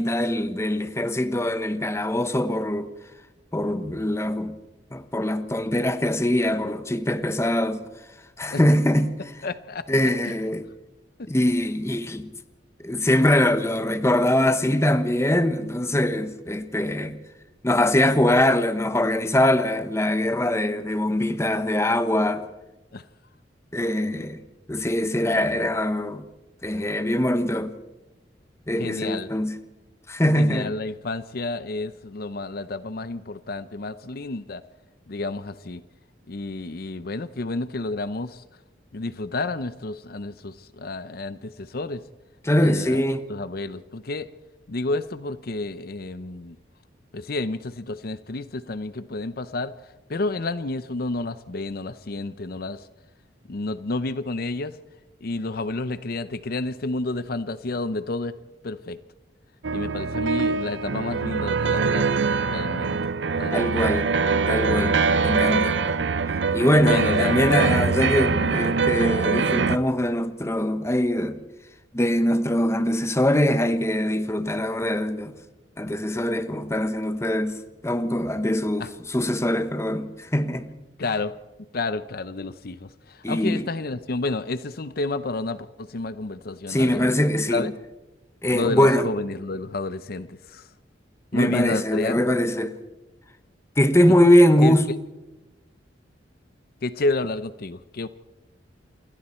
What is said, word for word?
del, del ejército en el calabozo por, por, la- por las tonteras que hacía, por los chistes pesados. Eh, y, y siempre lo, lo recordaba así también, entonces este, nos hacía jugar, nos organizaba la, la guerra de, de bombitas de agua. Eh, sí, sí, era, era eh, bien bonito eh, esa Genial, instancia. genial. La infancia es lo más, la etapa más importante, más linda, digamos así. Y, y bueno, qué bueno que logramos disfrutar a nuestros, a nuestros ah, antecesores, Claro que eh, a sí. nuestros abuelos. ¿Por qué digo esto? Porque, em, pues sí, hay muchas situaciones tristes también que pueden pasar, pero en la niñez uno no las ve, no las siente, no las, no, no vive con ellas y los abuelos le crean, te crean este mundo de fantasía donde todo es perfecto. Y me parece a mí la etapa más linda de la vida realmente, Tal realmente. cual, tal cual, me encanta. Y bueno, Bueno, también a- ya que este, disfrutamos de nuestro, hay, de nuestros antecesores, hay que disfrutar ahora de los antecesores, como están haciendo ustedes, aún con- de sus sucesores, perdón. claro, claro, claro, de los hijos. Aunque esta Y generación, bueno, ese es un tema para una próxima conversación sí, me también, parece que ¿sabes? sí. Eh, Lo de los Bueno, jóvenes, lo de los adolescentes. me Muy bien, parece, me Adrián. reparece. Que estés muy bien, Qué, Gus. qué, qué chévere hablar contigo. Qué